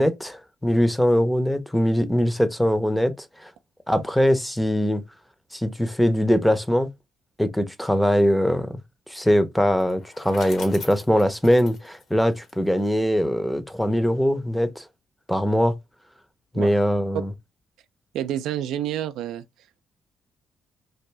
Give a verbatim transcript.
net, mille huit cents euros net ou mille mille sept cents euros net. Après, si, si tu fais du déplacement et que tu travailles, euh, tu sais pas, tu travailles en déplacement la semaine, là, tu peux gagner euh, trois mille euros net par mois. Ouais. Mais euh, Il y a des ingénieurs, euh,